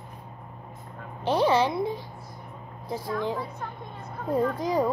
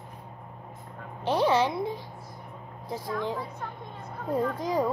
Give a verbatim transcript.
And there's a new who do